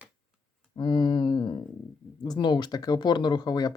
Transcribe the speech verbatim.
Знову ж таки, опорно-руховий апарат.